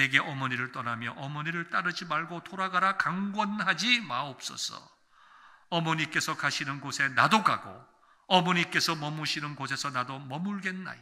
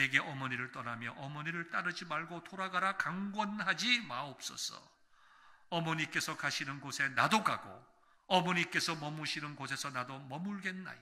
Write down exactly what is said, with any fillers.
내게 어머니를 떠나며 어머니를 따르지 말고 돌아가라 강권하지 마옵소서. 어머니께서 가시는 곳에 나도 가고 어머니께서 머무시는 곳에서 나도 머물겠나이다.